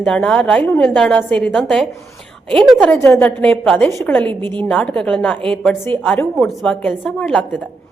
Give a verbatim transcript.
ನಿಲ್ದಾಣ, ರೈಲು ನಿಲ್ದಾಣ ಸೇರಿದಂತೆ ಇನ್ನಿತರೆ ಜನದಟ್ಟಣೆ ಪ್ರದೇಶಗಳಲ್ಲಿ ಬೀದಿ ನಾಟಕಗಳನ್ನು ಏರ್ಪಡಿಸಿ ಅರಿವು ಮೂಡಿಸುವ ಕೆಲಸ ಮಾಡಲಾಗ್ತಿದೆ.